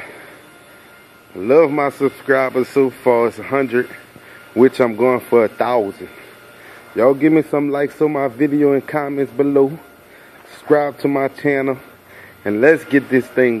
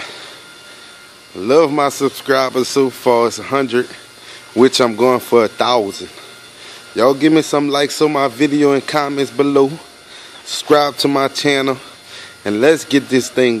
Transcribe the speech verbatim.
Love my subscribers so far. It's a hundred, which I'm going for a thousand. Y'all give me some likes on my video and comments below. Subscribe to my channel, and let's get this thing